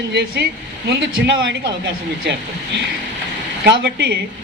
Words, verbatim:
చేసి ముందు చిన్నవాడికి అవకాశం ఇచ్చారు. కాబట్టి